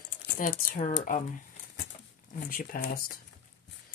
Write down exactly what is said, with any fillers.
That's her, um, when she passed.